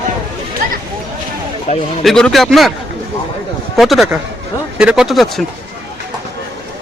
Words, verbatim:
এই গরু কি আপনার? কত টাকা এটা? কত যাচ্ছেন?